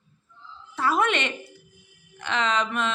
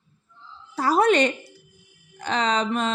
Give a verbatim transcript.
তাহলে